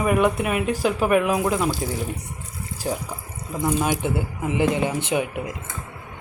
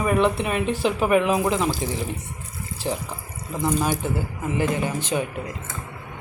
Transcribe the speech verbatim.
വെള്ളത്തിന് വേണ്ടി സ്വല്പം വെള്ളവും കൂടി നമുക്കിതിൽ മിക്സ് ചേർക്കാം. അപ്പം നന്നായിട്ടിത് നല്ല ജലാംശമായിട്ട് വരും.